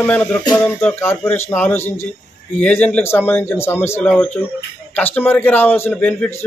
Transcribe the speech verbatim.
దృక్పథంతో కార్పొరేషన్ ఆలోచించి ఈ ఏజెంట్లకు సంబంధించిన సమస్యలు అవ్వచ్చు, కస్టమర్కి రావాల్సిన బెనిఫిట్స్